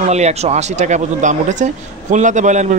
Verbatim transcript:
সোনালী একশো আশি টাকা পর্যন্ত দাম উঠেছে। খুলনাতে ব্রয়লার